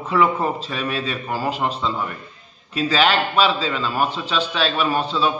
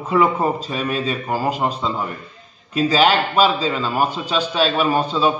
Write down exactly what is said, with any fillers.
লক্ষ লক্ষ ছেলে মেয়েদের কর্মসংস্থান হবে, কিন্তু একবার দেবে না। মৎস্য চাষটা একবার মৎস্য দপ্তর